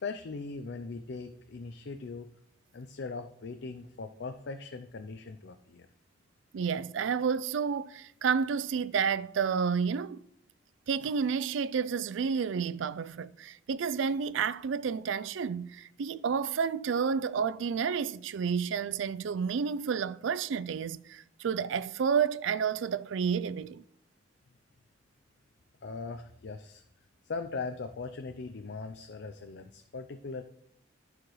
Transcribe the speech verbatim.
especially when we take initiative instead of waiting for perfection condition to appear. Yes, I have also come to see that the, you know, taking initiatives is really, really powerful because when we act with intention, we often turn the ordinary situations into meaningful opportunities through the effort and also the creativity. Uh, yes, sometimes opportunity demands resilience, particular,